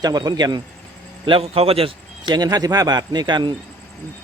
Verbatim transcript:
จังหวัดขอนแก่นแล้วเขาก็จะเสียเงินห้าสิบห้าบาทในการ